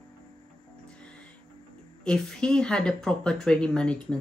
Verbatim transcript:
If he had a proper training management